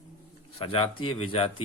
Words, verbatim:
सजातीय विजातीय